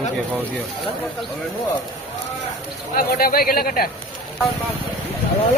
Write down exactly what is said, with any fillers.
okay ભાવ થયો મોટા ભાઈ કેટલા કટા